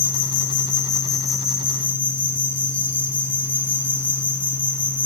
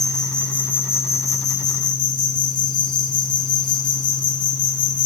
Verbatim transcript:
(no speech)